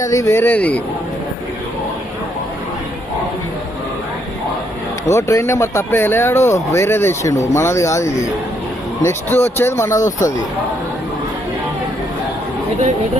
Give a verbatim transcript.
అది వేరేది. ఓ train number తప్పే వెళ్ళాడు, వేరేది వేసిండు, మనది కాదు ఇది. నెక్స్ట్ వచ్చేది మనది వస్తుంది.